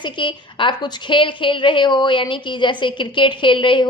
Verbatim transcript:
जैसे कि आप कुछ खेल खेल रहे हो, यानी कि जैसे क्रिकेट खेल रहे हो